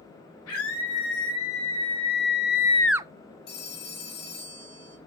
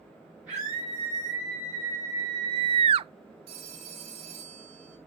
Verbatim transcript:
(no speech)